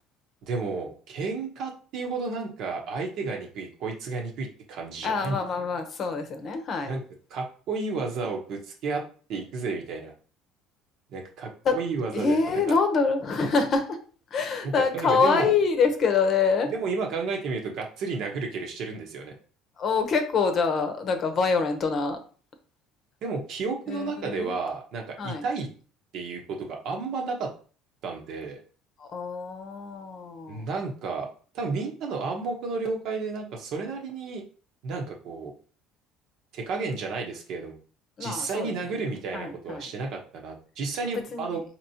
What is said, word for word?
でも、喧嘩っていうほどなんか相手が憎い、こいつが憎いって感じじゃああ、ないですよね。まあまあまあ、そうですよね。はなんい。かかっこいい技をぶつけ合っていくぜみたいな。なんかかっこいい技で戦えー、っなんだろう。なんか、なんかで可も、愛いですけどね。でも今考えてみるとがっつり殴る蹴るしてるんですよね。お、結構じゃあ、なんかバイオレントな。でも記憶えの中でー、は、なんかはい。痛いっていうことがあんまなかったんで、ああ。なんか、多分みんなの暗黙の了解で、なんかそれなりになんかこう、手加減じゃないですけれども、まあ、実際にそうですね。殴るみたいなはい、ことははい。してなかったな。実際に、別に、あの、